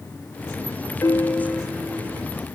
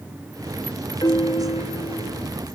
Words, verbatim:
(no speech)